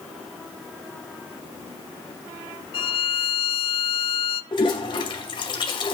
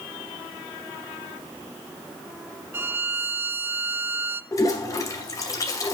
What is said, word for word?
(no speech)